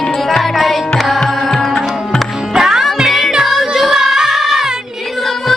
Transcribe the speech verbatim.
কাটাইতাম।